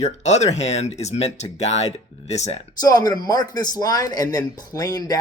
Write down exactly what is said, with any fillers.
Your other hand is meant to guide this end. So I'm gonna mark this line and then plane down